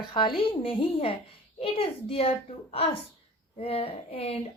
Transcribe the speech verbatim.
खाली नहीं है, it is dear to us uh, and